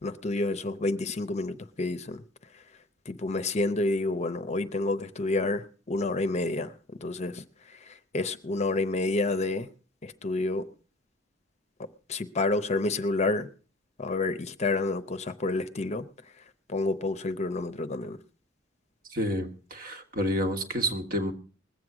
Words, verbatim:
no estudio esos veinticinco minutos que dicen. Tipo, me siento y digo, bueno, hoy tengo que estudiar una hora y media. Entonces, es una hora y media de estudio. Si paro a usar mi celular, a ver Instagram o cosas por el estilo, pongo pausa el cronómetro también. Sí, pero digamos que es un tema.